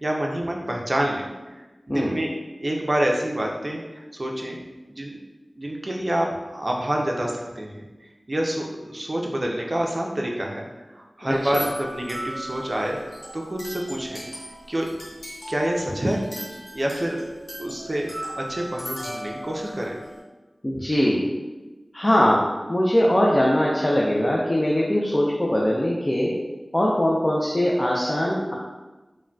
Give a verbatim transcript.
या मन ही मन पहचान लें। दिन में हुँ। एक बार ऐसी बातें सोचें जिन जिनके लिए आप आभार जता सकते हैं। यह सो सोच बदलने का आसान तरीका है। हर बार अच्छा। जब नेगेटिव सोच आए तो खुद से पूछें, क्यों क्या ये सच है? या फिर उससे अच्छे पहलू ढूँढने की कोशिश करें। जी। हाँ, मुझे और जानना अच्छा लगेगा कि नेगेटिव सोच को बदलने के और कौन-कौन से आसान अ